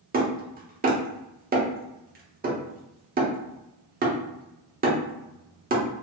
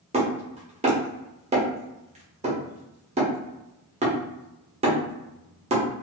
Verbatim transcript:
(no speech)